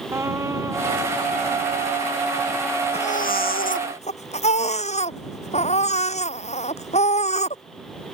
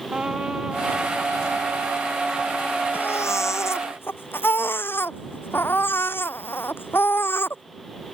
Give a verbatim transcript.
(no speech)